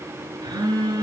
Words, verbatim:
(no speech)